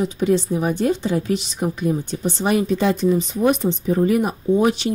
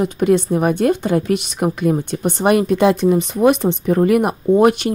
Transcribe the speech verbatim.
в пресной воде в тропическом климате. По своим питательным свойствам спирулина очень